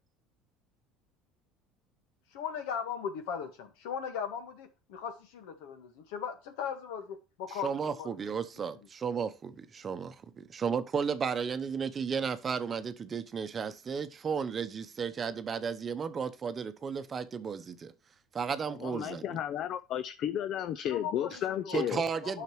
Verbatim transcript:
شما نگهبان بودی فدات شم، شما نگهبان بودی می‌خواستی شیلدتو بندازی. چه با... چه طرز بازی با شما خوبی استاد، شما خوبی، شما خوبی. شما کل برآیند اینه که یه نفر اومده تو دک نشسته چون رجیستر کرده بعد از یه ما گادفادر کل فکت بازیته. فقط هم قرض من که همه رو آشتی دادم که گفتم که تارگت